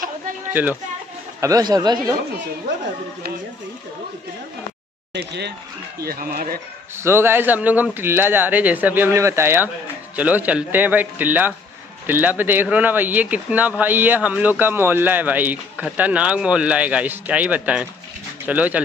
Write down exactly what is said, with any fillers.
चलो अबे शरबत लो। देखिए ये हमारे सो गाइस हम लोग हम टिल्ला जा रहे हैं जैसे अभी हमने बताया। चलो चलते हैं भाई टिल्ला। टिल्ला पे देख रहे हो ना भाई ये कितना भाई ये हम लोग का मोहल्ला है भाई, खतरनाक मोहल्ला है गाइस, क्या ही बताएं। चलो चल